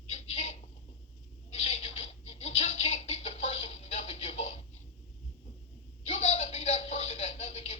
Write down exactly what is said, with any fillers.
You can't, you see, you, you just can't be the person who never give up. You gotta be that person that never give